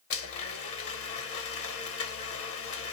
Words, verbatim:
(no speech)